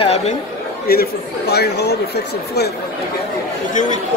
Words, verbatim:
cabin, either for buy and hold or fix and flip. You do